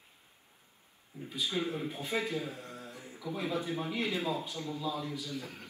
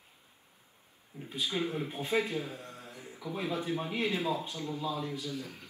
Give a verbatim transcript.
Puisque le prophète, euh, comment il va témoigner, il est mort, sallallahu alayhi wa sallam.